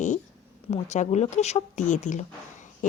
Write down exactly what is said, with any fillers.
এই মোচাগুলোকে সব দিয়ে দিল।